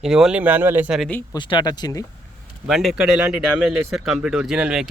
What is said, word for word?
ఇది only manual sir, ఇది push start వచ్చింది. బండి ఎక్కడ ఎలాంటి డ్యామేజ్ లేదు సార్, కంప్లీట్ ఒరిజినల్ వెహికల్.